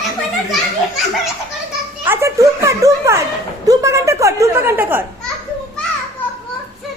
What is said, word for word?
আচ্ছা টুম্পা টুম্পা টুম্পা গানটা কর টুম্পা গানটা কর